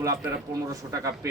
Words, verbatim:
আপনারা পনেরোশো টাকা পে